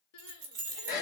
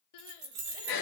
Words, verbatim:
(no speech)